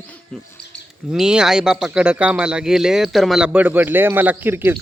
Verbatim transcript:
मी आईबापाकडं कामाला गेले तर मला बडबडले, मला किरकिर